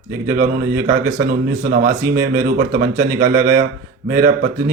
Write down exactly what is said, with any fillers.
एक जगह उन्होंने ये कहा कि सन उन्नीस सौ नवासी में मेरे ऊपर तमंचा निकाला गया, मेरा पत्नी